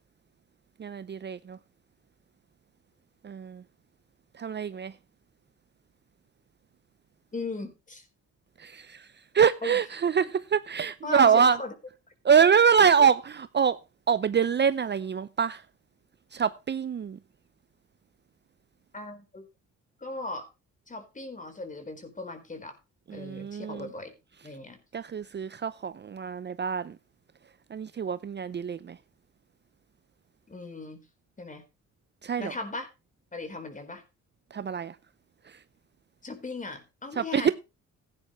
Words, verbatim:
งานอดิเรกเนาะเออทำอะไรอีกไหมอืมไม่แบบว่าฉันขอเอ้ยไม่เป็นไรออกออกออกไปเดินเล่นอะไรอย่างงี้มั้งปะช้อปปิ้งอ่าก็ช้อปปิ้งเหรอส่วนใหญ่จะเป็นซูเปอร์มาร์เก็ตอ่ะเออือที่ออกบ่อยมๆอะไรเงี้ยก็คือซื้อข้าวของมาในบ้านอันนี้ถือว่าเป็นงานอดิเรกไหมอืมใช่ไหมใช่เหรอแล้วทำปะปกติทำเหมือนกันปะทำอะไรอะช้อปปิ้งอ่ะเอ้าช้อปปิ้ง ไม่อ่ะ